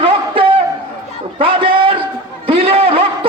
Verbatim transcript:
রক্তে তাদের দিলে রক্ত